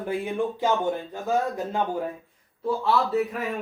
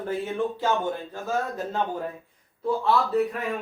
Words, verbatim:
रही है, लोग क्या बो रहे हैं, ज्यादा गन्ना बो रहे हैं। तो आप देख रहे हैं